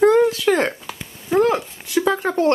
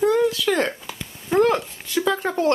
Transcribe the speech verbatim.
Look at this shit. Look, she packed up all